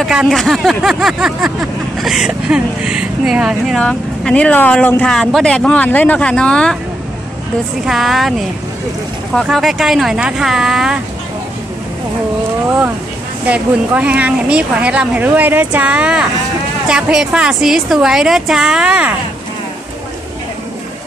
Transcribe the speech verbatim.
กันค่ะนี่ค่ะพี่น้องอันนี้รอลงทานเพราะแดดร้อนเลยเนาะค่ะเนาะดูสิคะนี่ขอเข้าใกล้ๆหน่อยนะคะโอ้โหแดดบุญก็ให้ห่างให้มีขอให้ร่ำให้รวยด้วยจ้าจากเพจฝ่าสีสวยด้วยจ้า